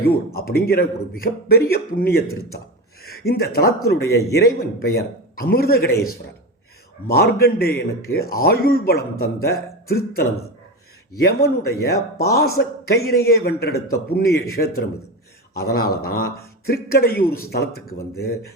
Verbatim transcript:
அப்படிங்கிற ஒரு மிகப்பெரிய புண்ணிய திருத்தலம். இந்த தலத்தினுடைய இறைவன் பெயர் அமிர்தகடேஸ்வரர். மார்க்கண்டேயனுக்கு ஆயுள் பலம் தந்த திருத்தலம் இது. யமனுடைய பாச கயிறையே வென்றெடுத்த புண்ணிய கஷேத்திரம் இது. அதனால தான் திருக்கடையூர் ஸ்தலத்துக்கு வந்து